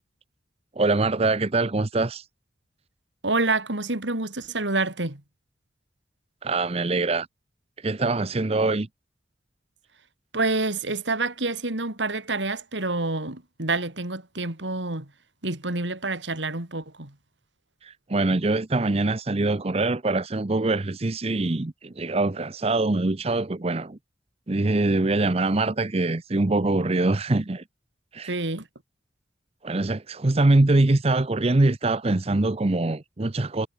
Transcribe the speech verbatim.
Hola Marta, ¿qué tal? ¿Cómo estás? Hola, como siempre, un gusto saludarte. Ah, me alegra. ¿Qué estabas haciendo hoy? Pues estaba aquí haciendo un par de tareas, pero dale, tengo tiempo disponible para charlar un poco. Bueno, yo esta mañana he salido a correr para hacer un poco de ejercicio y he llegado cansado, me he duchado y pues bueno, dije voy a llamar a Marta que estoy un poco aburrido. Sí, Bueno, o sea, justamente vi que estaba corriendo y estaba pensando como muchas cosas.